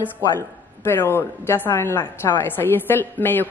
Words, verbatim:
escualo, pero ya saben la chava esa. Y este medio